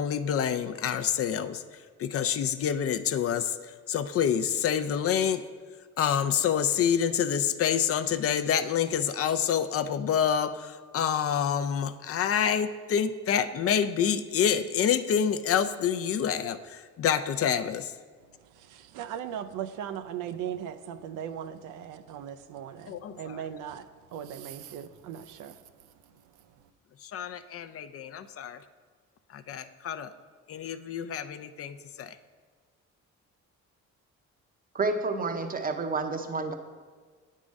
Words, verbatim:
only blame ourselves because she's given it to us. So please save the link, um, sow a seed into this space on today. That link is also up above. Um, I think that may be it. Anything else do you have, Doctor Tavis? Now, I didn't know if LaShawna or Nadine had something they wanted to add on this morning. Oh, they may not, or they may do. I'm not sure. LaShawna and Nadine, I'm sorry. I got caught up. Any of you have anything to say? Grateful morning to everyone this morning.